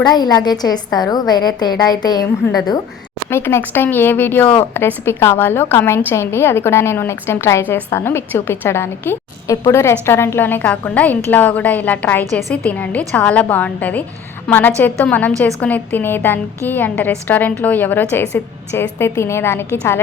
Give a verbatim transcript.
కూడా ఇలాగే చేస్తారు, వేరే తేడా అయితే ఏముండదు. మీకు నెక్స్ట్ టైం ఏ వీడియో రెసిపీ కావాలో కమెంట్ చేయండి, అది కూడా నేను నెక్స్ట్ టైం ట్రై చేస్తాను మీకు చూపించడానికి. ఎప్పుడు రెస్టారెంట్లోనే కాకుండా ఇంట్లో కూడా ఇలా ట్రై చేసి తినండి, చాలా బాగుంటుంది. మన చేత్తో మనం చేసుకుని తినేదానికి అండ్ రెస్టారెంట్లో ఎవరో చేసి చేస్తే తినేదానికి చాలా